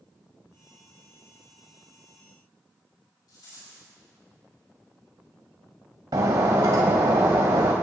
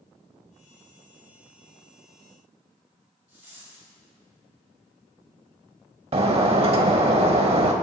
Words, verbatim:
(no speech)